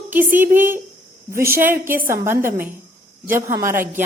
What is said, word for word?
किसी भी विषय के संबंध में जब हमारा ज्ञान